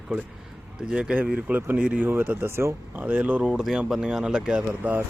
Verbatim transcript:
ਕੋਲੇ। ਤੇ ਜੇ ਕਿਸੇ ਵੀਰ ਕੋਲੇ ਪਨੀਰੀ ਹੋਵੇ ਤਾਂ ਦੱਸਿਓ। ਆ ਦੇਖ ਲਓ ਰੋਡ ਦੀਆਂ ਬੰਨੀਆਂ ਨਾਲ ਲੱਗਿਆ ਫਿਰਦਾ